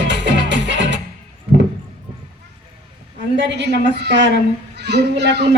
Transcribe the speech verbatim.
అందరికీ నమస్కారం. గురువులకు